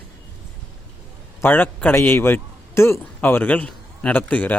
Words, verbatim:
பழக்கடையை வைத்து அவர்கள் நடத்துகிறார்.